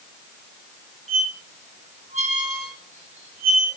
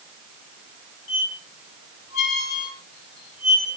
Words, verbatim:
(no speech)